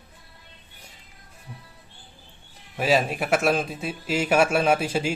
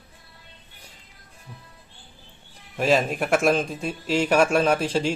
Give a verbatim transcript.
Ayan, ikakat lang natin, ikakat lang natin siya dito.